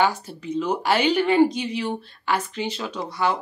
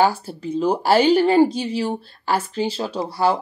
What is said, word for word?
asked below. I'll even give you a screenshot of how